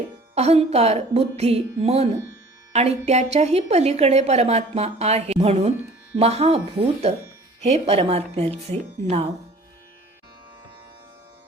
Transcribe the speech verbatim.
अहंकार, बुद्धी, मन आणि त्याच्याही पलीकडे परमात्मा आहे, म्हणून महाभूत हे परमात्म्याचे नाव.